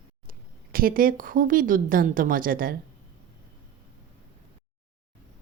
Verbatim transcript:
খেতে খুবই দুর্দান্ত মজাদার।